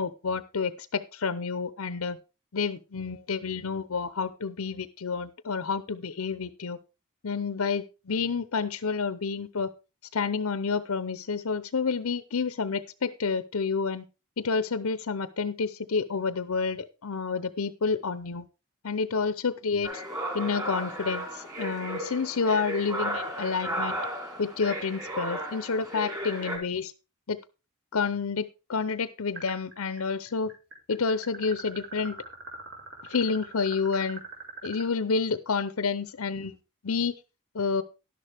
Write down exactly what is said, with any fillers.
what to expect from you, and uh, they mm, they will know wha- how to be with you, or, or how to behave with you. And by being punctual or being pro- standing on your promises also will be give some respect uh, to you, and it also builds some authenticity over the world, uh, the people on you, and it also creates inner confidence, uh, since you are living in alignment with your principles instead of acting in ways that contradict, contradict with them. And also it also gives a different feeling for you, and you will build confidence and be uh,